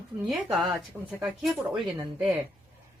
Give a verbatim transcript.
얘가 지금 제가 기획으로 올리는데